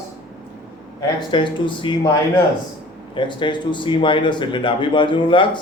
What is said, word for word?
x tends to c minus x tends to c minus એટલે ડાબી બાજુનું લાક્ષ